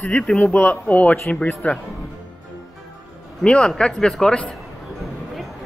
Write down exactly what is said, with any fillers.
Сидит, ему было очень быстро. Милан, как тебе скорость?